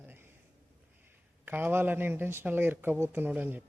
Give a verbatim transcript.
కావాలని ఇంటెన్షనల్గా ఇరక్కబోతున్నాడు అని చెప్పి